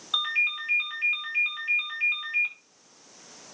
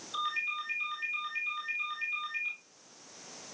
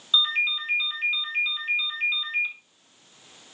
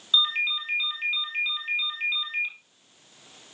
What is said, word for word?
(no speech)